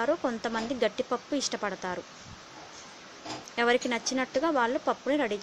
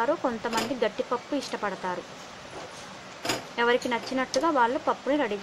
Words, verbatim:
కొంతమంది గట్టి పప్పు ఇష్టపడతారు. ఎవరికి నచ్చినట్టుగా వాళ్ళు పప్పుని రెడీ